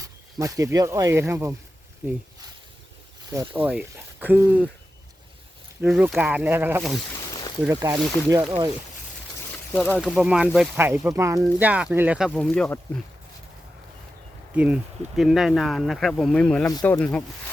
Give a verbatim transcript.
มาเก็บยอดอ้อยกันครับผมนี่ยอดอ้อยคือฤดูกาลแล้วนะครับผมฤดูกาลนี้คือยอดอ้อยยอดอ้อยก็ประมาณใบไผ่ประมาณหญ้านี่แหละครับผมยอดกินกินได้นานนะครับผมไม่เหมือนลำต้นครับ